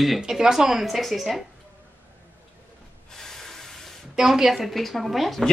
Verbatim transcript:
Sí. Encima son sexys, ¿eh? Tengo que ir a hacer pis, ¿me acompañas?